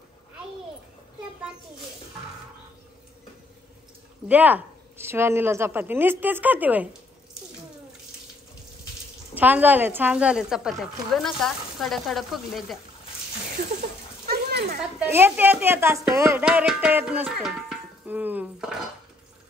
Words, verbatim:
द्या शिवानीला चपाती. नुसतेच खाते वय. छान झाले छान झाले चपात्या. फुग नका थोड्या थोड्या फुगले द्या. येत येत येत असतं डायरेक्ट येत नसतं. हम्म